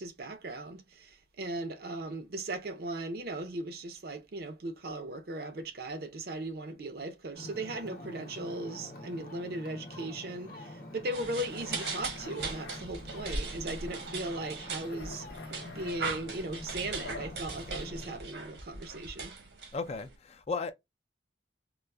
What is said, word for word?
his background. And um, the second one, you know, he was just like, you know, blue collar worker, average guy that decided he wanted to be a life coach. So they had no credentials, I mean, limited education, but they were really easy to talk to. And that's the whole point, is I didn't feel like I was being, you know, examined. I felt like I was just having a real conversation. Okay. Well, I,